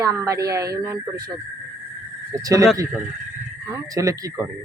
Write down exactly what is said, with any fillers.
Ambaria union পরিষদ। ছেলে কি করে? হ্যাঁ ছেলে কি করে?